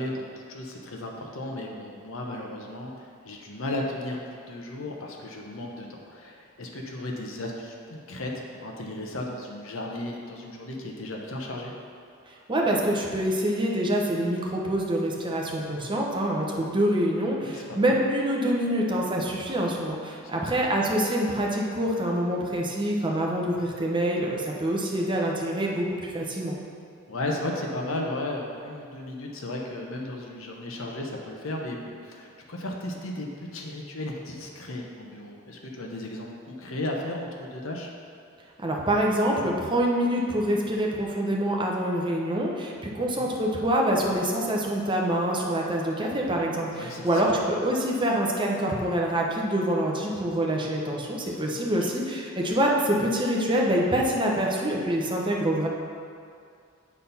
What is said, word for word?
d'autres choses, c'est très important, mais mais moi, malheureusement, j'ai du mal à tenir plus de deux jours parce que je manque de temps. Est-ce que tu aurais des astuces concrètes pour intégrer ça dans une journée dans une journée qui est déjà bien chargée? Ouais, parce que tu peux essayer déjà, c'est des micro-pauses de respiration consciente, hein, entre deux réunions, Oui, c'est vrai. même une ou deux minutes, hein, ça suffit hein, souvent. Après, associer une pratique courte à un moment précis, comme avant d'ouvrir tes mails, ça peut aussi aider à l'intégrer beaucoup plus facilement. Ouais, c'est vrai que c'est pas mal, ouais, une ou deux minutes, c'est vrai que même dans une journée chargée, ça peut le faire, mais je préfère tester des petits rituels discrets au bureau. Est-ce que tu as des exemples concrets à faire entre deux tâches? Alors, par exemple, prends une minute pour respirer profondément avant une réunion, puis concentre-toi bah, sur les sensations de ta main, sur la tasse de café, par exemple. Ouais, ça Ou c'est alors, tu peux aussi faire un scan corporel rapide devant l'ordi pour relâcher les tensions, c'est possible aussi. Et tu vois, ces petits rituels, bah, ils passent inaperçus et puis ils s'intègrent vraiment